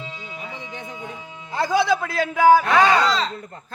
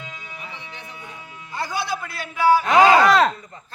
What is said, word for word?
அகோதப்படி என்றார்.